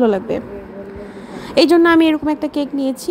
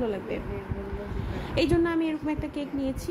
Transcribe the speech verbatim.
ভালো লাগবে। এই জন্য আমি এরকম একটা কেক নিয়েছি।